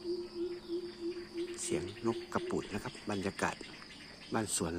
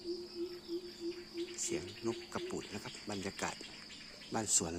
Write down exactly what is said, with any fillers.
เสียงนกกระปุดนะครับบรรยากาศบ้านสวน